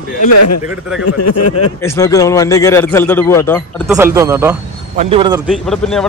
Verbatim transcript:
നോക്കി നമ്മൾ വണ്ടി കയറി അടുത്ത സ്ഥലത്തോട്ട് പോകാം കേട്ടോ. അടുത്ത സ്ഥലത്ത് വന്നു കേട്ടോ. വണ്ടി ഇവിടെ നിർത്തി. ഇവിടെ പിന്നെ